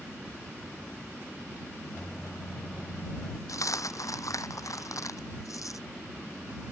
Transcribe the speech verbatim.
(no speech)